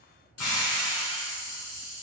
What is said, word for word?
(no speech)